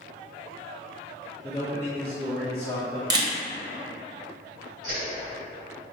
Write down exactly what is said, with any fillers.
An opening is already saw.